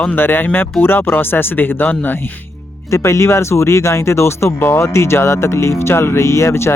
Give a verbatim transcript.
ਹੁੰਦਾ ਰਿਹਾ ਸੀ, ਮੈਂ ਪੂਰਾ ਪ੍ਰੋਸੈਸ ਦੇਖਦਾ ਹੁੰਦਾ ਸੀ। ਤੇ ਪਹਿਲੀ ਵਾਰ ਸੂਰੀ ਗਾਈ ਤੇ ਦੋਸਤੋ ਬਹੁਤ ਹੀ ਜ਼ਿਆਦਾ ਤਕਲੀਫ ਚੱਲ ਰਹੀ ਹੈ ਵਿਚਾਰੀ